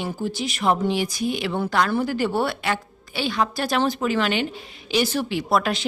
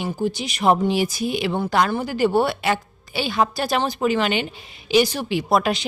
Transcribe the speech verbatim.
কুচি সব নিয়েছি এবং তার মধ্যে দেব এক এই হাফ চা চামচ পরিমাণের এসওপি পটাশিয়াম